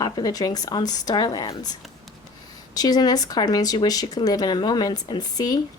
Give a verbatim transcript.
popular drinks on Starland. Choosing this card means you wish you could live in a moment and see,